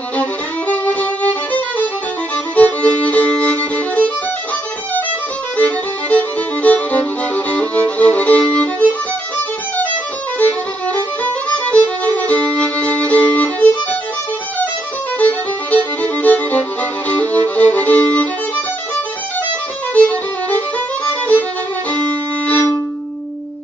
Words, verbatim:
(no speech)